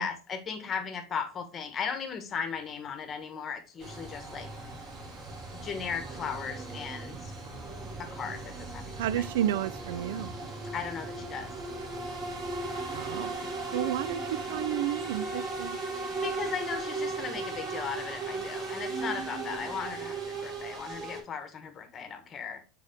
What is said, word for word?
Yes, I think having a thoughtful thing I don't even sign my name on it anymore, it's usually just, like, generic flowers and a card that says happy How does birthday. she know it's from you? I don't know that she does. Well, why did you sign your name? Because I know she's just gonna make a big deal out of it if I do, and it's not about that, I want her to have a good birthday, I want her to get flowers on her birthday, I don't care